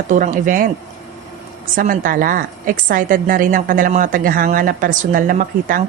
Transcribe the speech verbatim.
naturang event. Samantala, excited na rin ang kanilang mga tagahanga na personal na makita ang